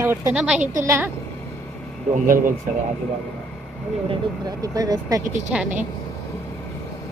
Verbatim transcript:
आवडतं ना माहीत तुला? डोंगर बघ सगळं आजूबाजूला, एवढा डोंगर, तिकडे रस्ता किती छान आहे.